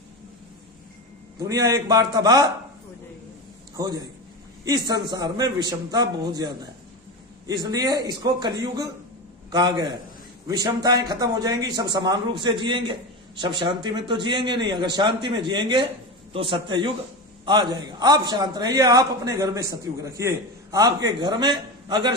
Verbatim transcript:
दुनिया एक बार तबाह हो जाएगी। इस संसार में विषमता बहुत ज्यादा है, इसलिए इसको कलयुग कहा गया है। विषमताएं खत्म हो जाएंगी, सब समान रूप से जिएंगे, सब शांति में तो जिएंगे नहीं। अगर शांति में जिएंगे तो सत्ययुग आ जाएगा। आप शांत रहिए, आप अपने घर में सतयुग रखिए। आपके घर में अगर